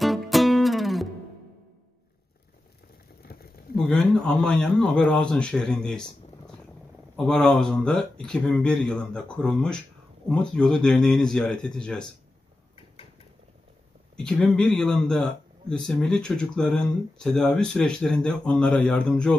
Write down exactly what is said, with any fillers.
Bugün Almanya'nın Oberhausen şehrindeyiz. Oberhausen'da iki bin bir yılında kurulmuş Umut Yolu Derneği'ni ziyaret edeceğiz. iki bin bir yılında lösemili çocukların tedavi süreçlerinde onlara yardımcı